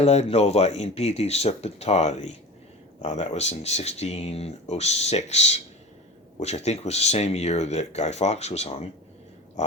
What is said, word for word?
Nova impedi serpentari. Uh, that was in sixteen oh six, which I think was the same year that Guy Fawkes was hung.